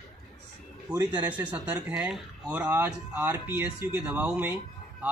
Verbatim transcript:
पूरी तरह से सतर्क है और आज आर पी एस यू के दबाव में